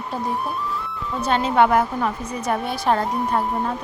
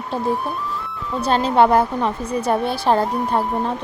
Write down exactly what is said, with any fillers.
মুখটা দেখুন। ও জানে বাবা এখন অফিসে যাবে আর সারাদিন থাকবে না।